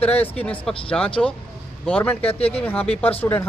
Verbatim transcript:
तरह इसकी निष्पक्ष जांच हो। गवर्नमेंट कहती है कि हाँ भी पर स्टूडेंट